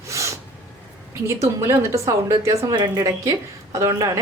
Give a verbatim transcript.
എനിക്ക് തുമ്മൽ വന്നിട്ട് സൗണ്ട് വ്യത്യാസം വരേണ്ട ഇടയ്ക്ക്, അതുകൊണ്ടാണ്.